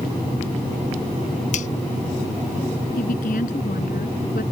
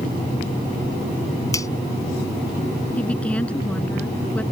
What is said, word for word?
He began to wonder what